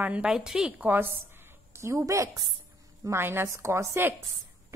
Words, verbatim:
one by three cos cube x minus cos x